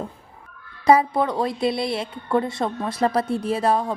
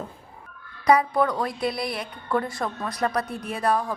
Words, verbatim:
তারপর ওই তেলেই এক এক করে সব মশলাপাতি দিয়ে দেওয়া হবে।